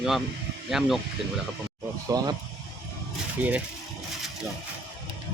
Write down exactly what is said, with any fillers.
ย่อมย่ำยกขึ้นหมดแล้วครับผมสองครับทีเลย